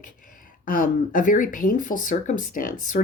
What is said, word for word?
um, a very painful circumstance, sort